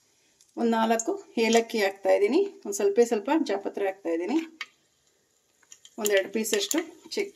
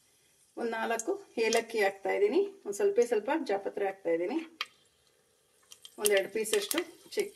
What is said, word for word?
ಒಂದು ನಾಲ್ಕು ಏಲಕ್ಕಿ ಹಾಕ್ತಾ ಇದ್ದೀನಿ, ಒಂದು ಸ್ವಲ್ಪ ಸ್ವಲ್ಪ ಜಾಪತ್ರೆ ಹಾಕ್ತಾ ಇದ್ದೀನಿ, ಒಂದೆರಡು ಪೀಸಷ್ಟು ಚಿಕ್ಕ